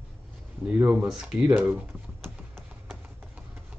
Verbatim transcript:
Neato Mosquito.